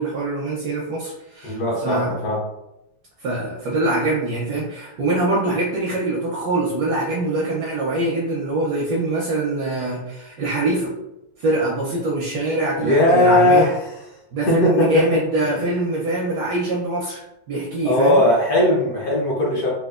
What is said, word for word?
حوار الرومانسي هنا في مصر. لا ف... صح فعلا. ف... فده اللي عجبني يعني فاهم. ومنها برضه حاجات تانية خارج الإطار خالص، وده اللي عجبني، وده كان نقلة نوعية جدا، اللي هو زي فيلم مثلا آه، الحريفة. فرقة بسيطة من الشارع طلعت ياه. للعمال. ده فيلم جامد، ده فيلم فاهم بتاع أي شاب مصري بيحكيه فاهم. اه، حلم حلم كل شاب.